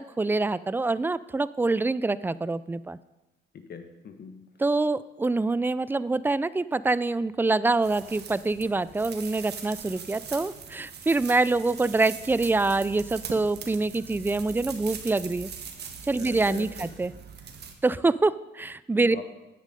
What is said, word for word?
खोले रहा करो और ना आप थोड़ा कोल्ड ड्रिंक रखा करो अपने पास। ठीक है। हुँ, हुँ। तो उन्होंने मतलब होता है ना कि पता नहीं उनको लगा होगा कि पते की बात है और उनने रखना शुरू किया। तो फिर मैं लोगों को ड्रैग किया, अरे यार ये सब तो पीने की चीज़ें हैं, मुझे ना भूख लग रही है, चल बिरयानी खाते हैं। तो बिरयानी